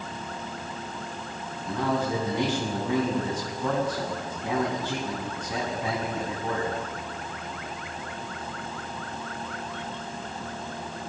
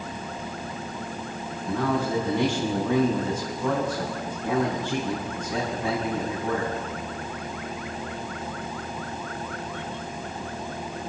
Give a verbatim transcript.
Knowledge that the nation will ring with its deployments of its gallant achievement is half the thanking of the reporter.